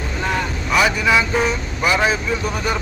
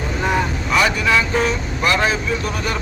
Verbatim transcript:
आज दिनांक बारा एप्रिल दोन हजार